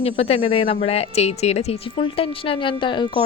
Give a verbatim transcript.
ഇനിയിപ്പോൾ തന്നെ നമ്മുടെ ചേച്ചിയുടെ ചേച്ചി ഫുൾ ടെൻഷനാണ്. ഞാൻ